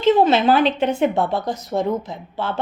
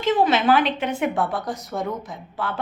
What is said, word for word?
कि वो मेहमान एक तरह से बाबा का स्वरूप है। बाबा